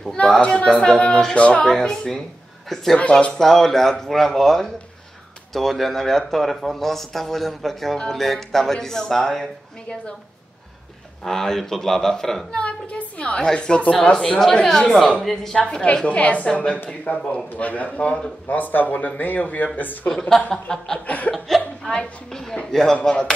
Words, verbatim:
O passo tá andando no shopping, shopping assim, se eu passar gente... olhado por uma loja, tô olhando aleatório, falo, nossa, eu tava olhando pra aquela ah, mulher que tava miguezão. de saia. Miguezão. Ah, eu tô do lado da Fran. Não, é porque assim, ó. Mas se eu tô passando gente, aqui, ó. Já fiquei eu tô quieta. passando aqui, tá bom, tô aleatório. Nossa, tava olhando, nem eu vi a pessoa. Ai, que migué. E ela fala,